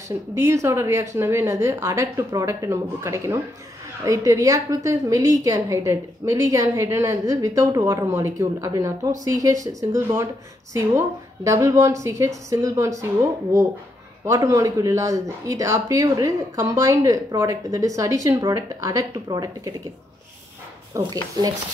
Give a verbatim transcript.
டீல்ஸோட ரியாக்ஷனாகவே என்னது adduct to product நமக்கு கிடைக்கணும். It react with மெலிக் ஆன்ஹைட்ரைட். மெலிக் ஆன்ஹைட்ரைட்னு without water molecule அப்படின்னு அர்த்தம். CH single bond CO, double bond CH single bond CO, ஓ water molecule இல்லாதது. இது அப்படியே ஒரு combined product, that is addition product, adduct product கிடைக்குது. Okay, next